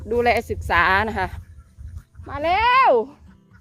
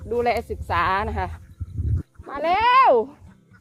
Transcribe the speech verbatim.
ดูแลศึกษานะคะมาแล้ว